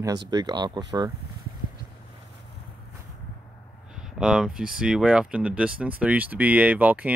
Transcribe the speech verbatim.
has a big aquifer. Um, if you see way off in the distance, there used to be a volcano